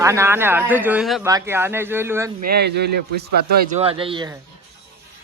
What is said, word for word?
આને આને અડધું જોયું છે, બાકી આને જોયેલું છે, મેં જોઈ લે પુષ્પા તોય જોવા જઈએ છે.